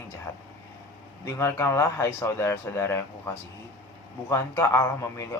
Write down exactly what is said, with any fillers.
yang jahat. Dengarkanlah hai saudara-saudara yang kukasihi, bukankah Allah memilih